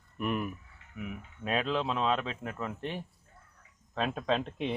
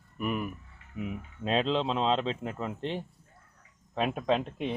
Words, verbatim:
మేడలో మనం ఆరబెట్టినటువంటి పెంట పెంటకి